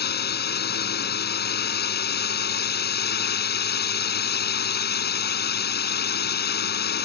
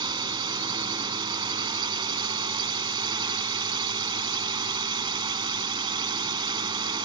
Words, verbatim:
(no speech)